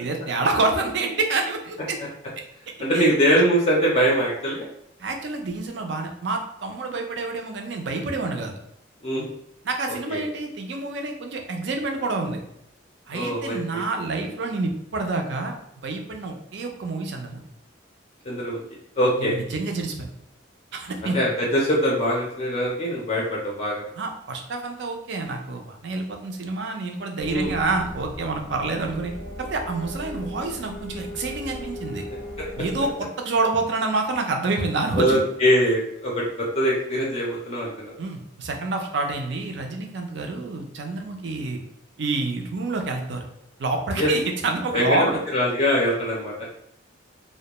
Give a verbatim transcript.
తేడా కొడుతుంది ఏంటి అంటే నీకు దెయ్యాల మూవీస్ అంటే భయం యాక్చువల్గా యాక్చువల్గా దెయ్యం సినిమా బాగానే మా తమ్ముడు భయపడేవాడేమో కానీ నేను భయపడేవాడు కాదు. నాకు ఆ సినిమా ఏంటి దెయ్యం మూవీనే కొంచెం ఎక్సైట్మెంట్ కూడా ఉంది. అయితే నా లైఫ్లో నేను ఇప్పటిదాకా భయపడిన ఒకే ఒక్క మూవీ చంద్రముఖి. చంద్రముఖి ఓకే నిజంగా చిరిచిపోయాను. ఫస్ట్ హాఫ్ అంతా ఓకే నాకు బాగానే వెళ్ళిపోతుంది సినిమా. నేను కూడా ధైర్యంగా ఓకే మనకు పర్లేదు అనుకుని. కాకపోతే ఆ ముసలాయన వాయిస్ నాకు కొంచెం ఎక్సైటింగ్ అనిపించింది. ఏదో కొత్తగా చూడబోతున్నాడని మాత్రం నాకు అర్థమైపోయింది. సెకండ్ హాఫ్ స్టార్ట్ అయింది. రజనీకాంత్ గారు చంద్రముఖి ఈ రూమ్ లోకి వెళ్తారు. లోపలికి చంద్రముఖి